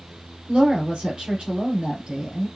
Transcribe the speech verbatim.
Laura was at church alone that day, and